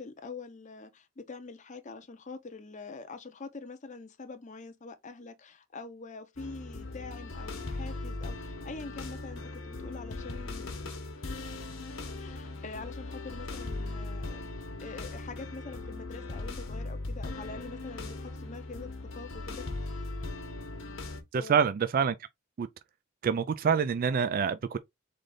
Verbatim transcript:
الأول بتعمل حاجة علشان خاطر ال عشان خاطر مثلًا سبب معيّن سواء أهلك أو في داعم أو حافز أو أيًا كان مثلًا أنت كنت بتقول علشان آآ علشان خاطر مثلًا آآ حاجات مثلًا في المدرسة أو وأنت صغير أو كده، أو على الأقل مثلًا بتحط في دماغك إن أنت تتفوّق وكده؟ ده فعلًا، ده فعلًا كان موجود، كان موجود فعلًا إن أنا آآ ب كنت